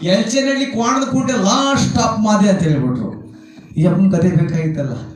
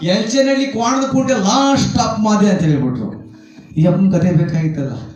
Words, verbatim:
L ಚೆನ್ನಳ್ಳಿ ಕ್ವಾಣದ ಕೂಟೆ last stop ಮಾದೆ ಅಂತ ಹೇಳ್ಬಿಟ್ರು. ಈ ಅಪ್ಪನ ಕತೆ ಬೇಕಾಗಿತ್ತಲ್ಲ.